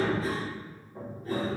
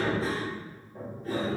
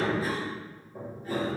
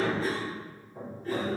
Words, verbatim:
(no speech)